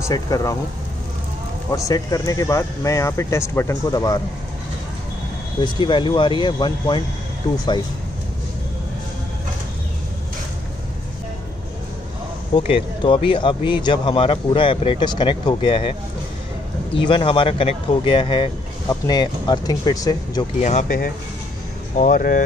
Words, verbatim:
Set कर रहा हूँ और सेट करने के बाद मैं यहाँ पे टेस्ट बटन को दबा रहा हूँ। तो इसकी वैल्यू आ रही है one point two five. Okay, तो अभी अभी जब हमारा पूरा एपरेटस कनेक्ट हो गया है, इवन हमारा कनेक्ट हो गया है अपने अर्थिंग पिट से जो कि यहाँ पे है, और